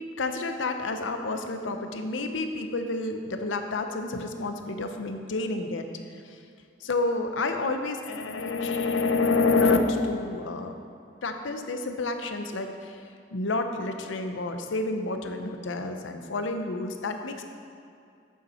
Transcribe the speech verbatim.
consider that as our personal property. Maybe people will develop that sense of responsibility of maintaining it. So I always learned to uh, practice these simple actions like not littering or saving water in hotels and following rules that makes